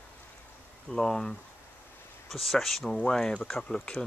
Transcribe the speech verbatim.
long processional way of a couple of kilometres.